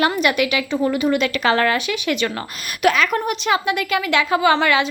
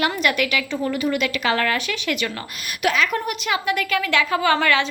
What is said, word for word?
যাতে এটা একটু হলুদ হলুদ একটা কালার আসে সেজন্য। তো এখন হচ্ছে আপনাদেরকে আমি দেখাবো আমার রাজ